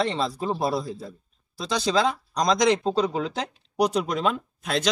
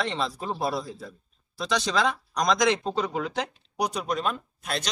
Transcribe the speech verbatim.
এই মাছগুলো বড় হয়ে যাবে। তো চাষিবারা আমাদের এই পুকুরগুলোতে প্রচুর পরিমাণ সাইজ